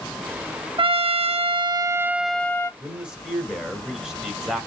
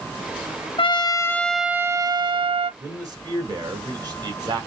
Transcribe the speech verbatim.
When the spear bearer reached the exact